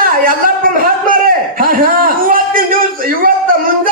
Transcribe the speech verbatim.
ಎಲ್ಲ ಮಹಾತ್ಮರೇ ಇವತ್ತಿನ ದಿವಸ ಇವತ್ತ ಮುಂದೆ